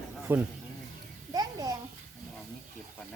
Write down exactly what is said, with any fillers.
ฝุ่นแดงแดง